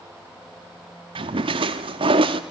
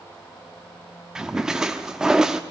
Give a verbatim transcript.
(no speech)